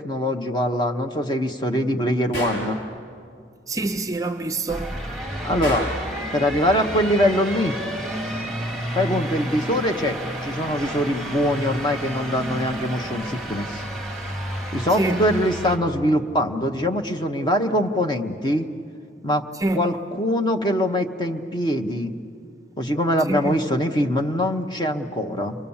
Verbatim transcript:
tecnologico alla... non so se hai visto Ready Player One. Sì, sì, sì, l'ho visto. Allora, per arrivare a quel livello lì, fai conto, il visore c'è, ci sono visori buoni ormai che non danno neanche motion sickness. I software sì. li stanno sviluppando, diciamo ci sono i vari componenti, ma sì. qualcuno che lo mette in piedi, così come l'abbiamo sì. visto nei film, non c'è ancora.